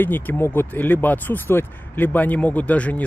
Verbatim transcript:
Посредники могут либо отсутствовать, либо они могут даже не